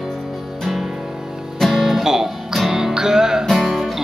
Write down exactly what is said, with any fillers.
(no speech)